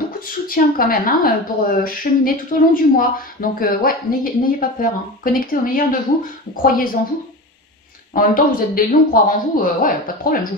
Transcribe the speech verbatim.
beaucoup de soutien quand même hein, pour euh, cheminer tout au long du mois. Donc euh, ouais, n'ayez pas peur. Hein. Connectez au meilleur de vous, croyez en vous. En même temps, vous êtes des lions, croire en vous, euh, ouais, pas de problème. Je